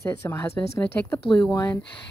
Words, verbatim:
So my husband is going to take the blue one,